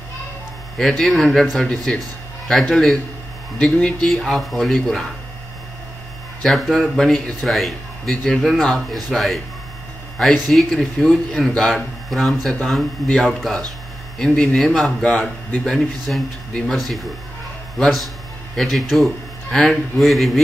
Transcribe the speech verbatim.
eighteen thirty-six. Title is Dignity of Holy Quran. Chapter Bani Israel. The children of Israel. I seek refuge in God from Satan the outcast. In the name of God, the Beneficent, the Merciful. Verse eighty-two. And we reveal